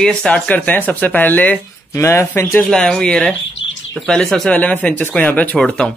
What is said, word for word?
ये स्टार्ट करते हैं। सबसे पहले मैं फिंचेस लाया हूँ, ये रहे। तो पहले सबसे पहले मैं फिंचेस को यहाँ पे छोड़ता हूँ।